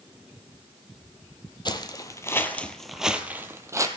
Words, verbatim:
(no speech)